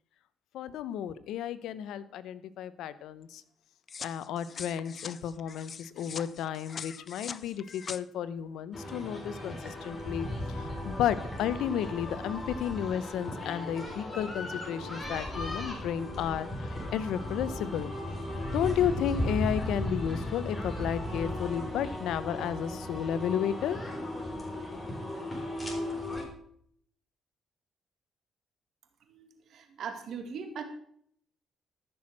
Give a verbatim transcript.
Furthermore, A I can help identify patterns uh, or trends in performances over time, which might be difficult for humans to notice consistently. But ultimately, the empathy, nuisance, and the ethical considerations that humans bring are irrepressible. Don't you think A I can be useful if applied carefully but never as a sole evaluator? Absolutely. And